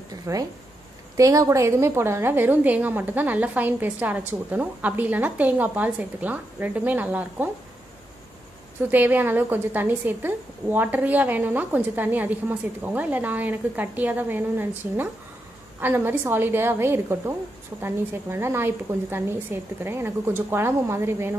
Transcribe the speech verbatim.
விட்டுடுறேன். தேங்காய் கூட எதுவுமே போட வேண்டாம், வெறும் தேங்காய் மட்டும் தான் நல்லா ஃபைன் பேஸ்ட்டாக அரைச்சி ஊற்றணும். அப்படி இல்லைன்னா தேங்காய் பால் சேர்த்துக்கலாம், ரெண்டுமே நல்லாயிருக்கும். ஸோ தேவையான அளவு கொஞ்சம் தண்ணி சேர்த்து, வாட்டரியாக வேணும்னா கொஞ்சம் தண்ணி அதிகமாக சேர்த்துக்கோங்க. இல்லை நான் எனக்கு கட்டியாக தான் வேணும்னு நினச்சிங்கன்னா அந்த மாதிரி சாலிடாகவே இருக்கட்டும். ஸோ தண்ணி சேர்க்க வேண்டாம். நான் இப்போ கொஞ்சம் தண்ணி சேர்த்துக்கிறேன், எனக்கு கொஞ்சம் குழம்பு மாதிரி வேணும்.